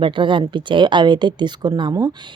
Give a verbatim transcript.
బెటర్గా అనిపించాయో అవి అయితే తీసుకున్నాము.